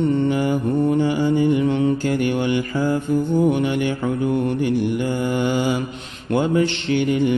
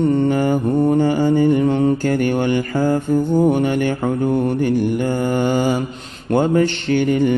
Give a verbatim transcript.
الناهون عن المنكر والحافظون لحدود الله وبشر